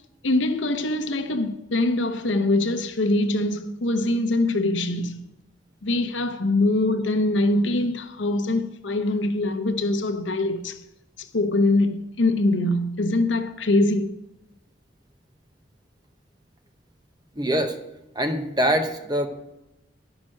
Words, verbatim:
Indian culture is like a blend of languages, religions, cuisines, and traditions. We have more than nineteen thousand five hundred languages or dialects spoken in, in India. Isn't that crazy? Yes, and that's the